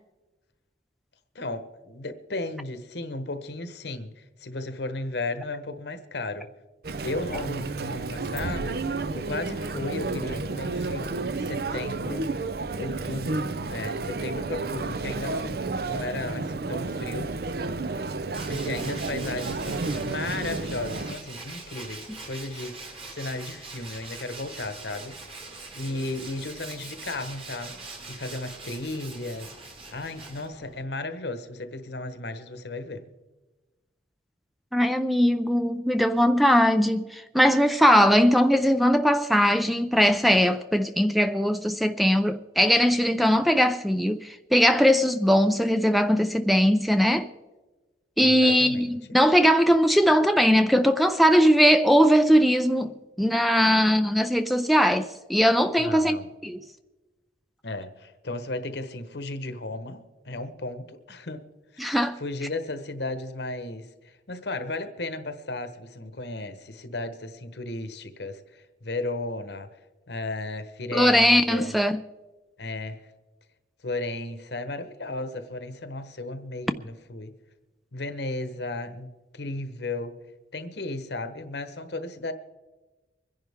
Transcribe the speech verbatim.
Então, depende, sim, um pouquinho sim. Se você for no inverno, é um pouco mais caro. Eu fui no ano passado, eu quase fui ali para finzinho de setembro, outubro, né? Setembro para outubro, que ainda não era assim tão frio, porque ainda as paisagens são maravilhosas, assim, incríveis, coisa de cenário de filme, eu ainda quero voltar, sabe? E, e justamente de carro, tá? E fazer umas trilhas. Ai, nossa, é maravilhoso. Se você pesquisar umas imagens, você vai ver. Ai, amigo, me deu vontade. Mas me fala, então reservando a passagem para essa época, de- entre agosto e setembro, é garantido então não pegar frio, pegar preços bons se eu reservar com antecedência, né? E Exatamente. não pegar muita multidão também, né? Porque eu tô cansada de ver overturismo na, nas redes sociais. E eu não tenho Ah, paciência não. com isso. É. Então você vai ter que, assim, fugir de Roma, é um ponto. Fugir dessas cidades mais. Mas, claro, vale a pena passar se você não conhece. Cidades, assim, turísticas. Verona, eh, Firenze, Florença. é, Florença. É maravilhosa. Florença, nossa, eu amei quando eu fui. Veneza, incrível. Tem que ir, sabe? Mas são todas cidades.